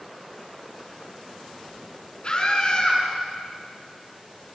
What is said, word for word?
(no speech)